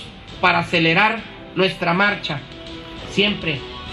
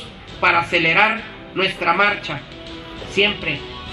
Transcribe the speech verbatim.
para acelerar nuestra marcha, siempre